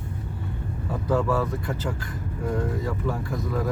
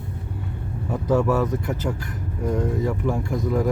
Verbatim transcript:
Hatta bazı kaçak e, yapılan kazılara